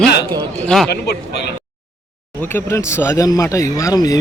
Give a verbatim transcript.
okay friends, అదనమాట ఈ వారం